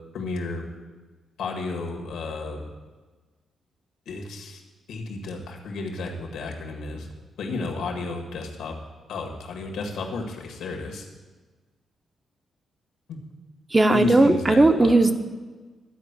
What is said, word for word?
Premiere audio, uh, it's A D W I forget exactly what the acronym is, but, you know, audio desktop oh, audio desktop workspace, there it is. Yeah, I These don't things I that, don't uh use